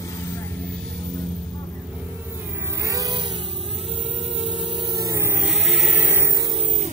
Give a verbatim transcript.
(no speech)